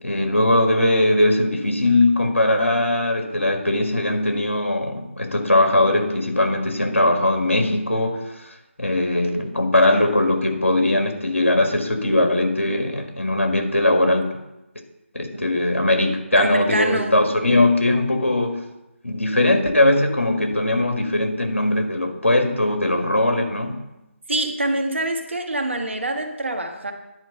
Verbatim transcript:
Eh, luego debe, debe ser difícil comparar este, la experiencia que han tenido estos trabajadores, principalmente si han trabajado en México, eh, compararlo con lo que podrían este, llegar a ser su equivalente en un ambiente laboral este, americano, digo, de Estados Unidos, que es un poco diferente, que a veces como que tenemos diferentes nombres de los puestos, de los roles, ¿no? Sí, también sabes que la manera de trabajar